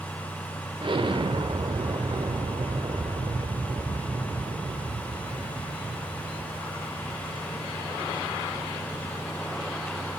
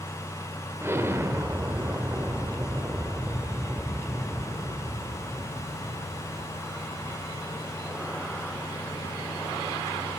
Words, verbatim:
(no speech)